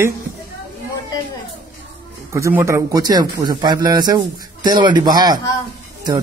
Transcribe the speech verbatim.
Motor कुछ motor कुछ pipe लगाने से तेल वाला डिब्बा है।